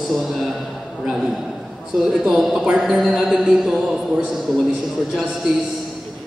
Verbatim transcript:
Zona Rally. So ito, kapartner na natin dito, of course, ang Coalition for Justice,